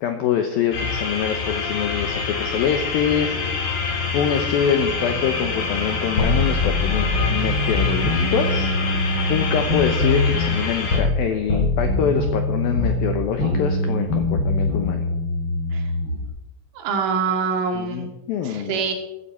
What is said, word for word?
campo de estudio que examina las profesiones de los objetos celestes, un estudio del impacto del comportamiento humano en los patrones meteorológicos, un campo de estudio que examina el impacto de los patrones meteorológicos con el comportamiento humano. Um, hmm. Sí.